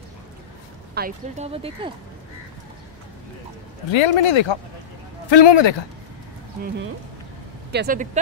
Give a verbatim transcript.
Eiffel tower देखा है? Real में नहीं देखा, फिल्मों में देखा। हम्म कैसा दिखता है?